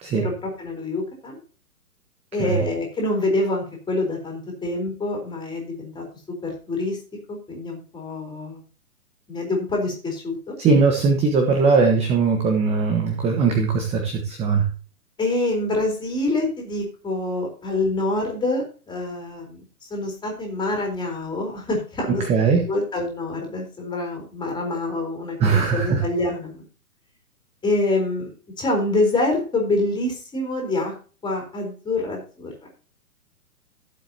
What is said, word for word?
Ero Sì. proprio nello Yucatan, Okay. ehm, che non vedevo anche quello da tanto tempo, ma è diventato super turistico, quindi è un po' mi è d un po' dispiaciuto. Sì, ne ho sentito parlare diciamo con que anche in questa accezione. E in Brasile ti dico al nord, uhm, sono stata in Maranhão, che è Okay. molto al nord, sembra Maramao, una canzone italiana. Ehm, c'è un deserto bellissimo di acqua azzurra, azzurra.